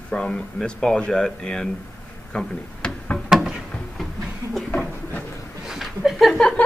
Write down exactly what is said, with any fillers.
from Miss Baljet and company.